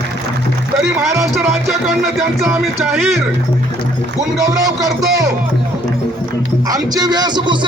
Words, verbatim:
तरी महाराष्ट्र राज्याकडनं त्यांचा आम्ही जाहीर गुणगौरव करतो. आमची वेशभूषा